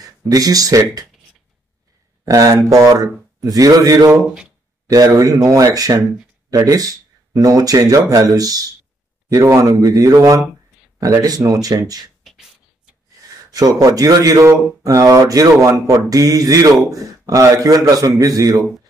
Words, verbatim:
this is set, and for zero zero there will no action, that is no change of values. zero one will be zero one, and that is no change. So for zero zero or uh, zero one, for D zero, uh, equivalent plus will be zero.